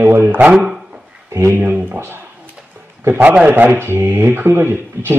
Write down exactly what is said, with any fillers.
월강 대명보살. 그 바다의 달이 제일 큰 거지.